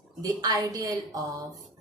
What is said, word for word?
the ideal of